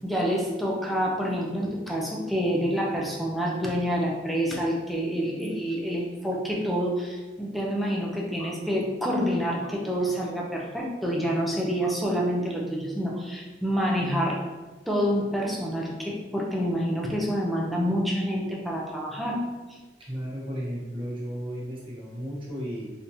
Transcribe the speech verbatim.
Ya les toca, por ejemplo, en tu caso, que eres la persona dueña de la empresa, el que el, el, el enfoque todo. Entonces me imagino que tienes que coordinar que todo salga perfecto y ya no sería solamente lo tuyo, sino manejar todo un personal que, porque me imagino que eso demanda mucha gente para trabajar. Claro, por ejemplo, yo he investigado mucho